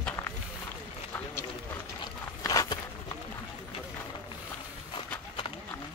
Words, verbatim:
(no speech)